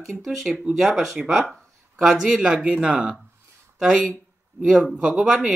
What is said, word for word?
কিন্তু সেই পূজা বা সেবা কাজে লাগে না। তাই ভগবানের